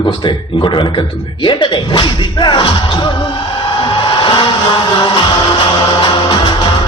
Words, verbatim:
వస్తే ఇంకోటి వెనక్కి వెళ్తుంది. ఏంటదే?